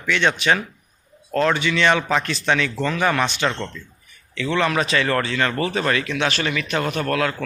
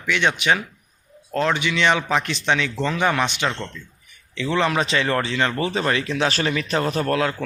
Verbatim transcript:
পেয়ে যাচ্ছেন original Pakistani Ganga master copy. এগুলো আমরা চাইলে অরিজিনাল বলতে পারি, কিন্তু আসলে মিথ্যা কথা বলার